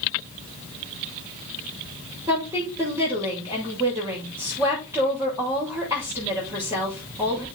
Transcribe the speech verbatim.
Something belittling and withering swept over all her estimate of herself, all her